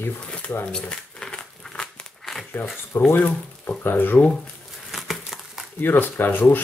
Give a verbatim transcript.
и в камеру. Сейчас вскрою, покажу и расскажу,